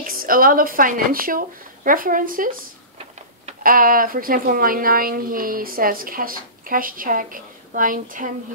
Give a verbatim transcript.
makes a lot of financial references. Uh, for example, line nine he says cash cash check. Line ten he